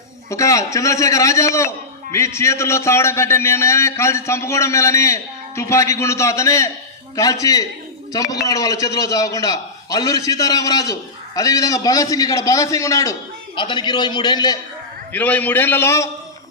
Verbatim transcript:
ఒక చంద్రశేఖర్ ఆజాద్ మీ చేతుల్లో చావడం కంటే నేనే కాల్చి చంపుకోవడం మేలని తుపాకీ గుండుతో అతనే కాల్చి చంపుకున్నాడు వాళ్ళ చేతిలో చావకుండా. అల్లూరి సీతారామరాజు అదేవిధంగా భగత్ సింగ్, ఇక్కడ భగత్ సింగ్ ఉన్నాడు, అతనికి ఇరవై మూడేళ్లే. ఇరవై మూడేళ్లలో